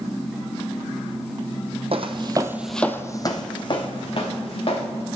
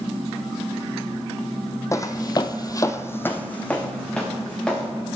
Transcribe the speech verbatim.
(no speech)